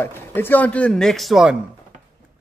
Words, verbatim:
Let's go on to the next one.